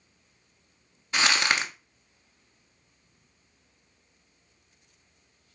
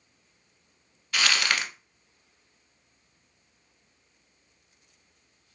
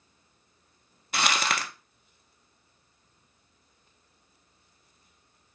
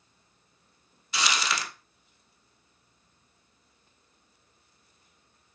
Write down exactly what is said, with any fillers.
(no speech)